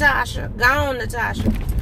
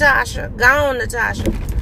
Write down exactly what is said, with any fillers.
Natasha. Gone, Natasha.